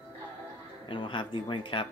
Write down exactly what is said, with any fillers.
And we'll have the wing cap